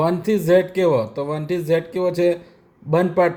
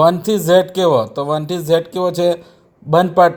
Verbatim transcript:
વનથી Z કેવો? તો વનથી Z કેવો છે? બંધ પાર્ટ